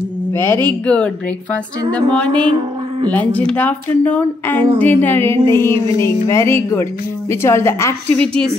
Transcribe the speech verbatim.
Very good. Breakfast in the morning, lunch in the afternoon, and dinner in the evening. Very good. Which all the activities